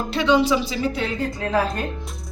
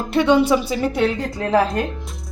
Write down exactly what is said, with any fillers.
मोठे दोन चमचे मी तेल घेतलेलं आहे.